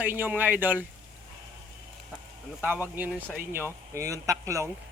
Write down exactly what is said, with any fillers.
Sa inyo mga idol, ano tawag nyo nun sa inyo? Yung taklong.